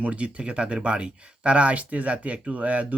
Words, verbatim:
মসজিদ থেকে তাদের বাড়ি, তারা আসতে যাতে একটু